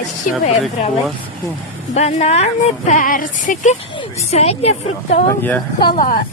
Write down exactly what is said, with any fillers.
Ще вибрали. Банани, персики, все для фруктового салату.